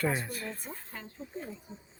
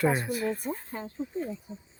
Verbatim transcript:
কাশফুল রয়েছে, হ্যাঁ শুকিয়ে গেছে।